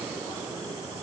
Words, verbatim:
(no speech)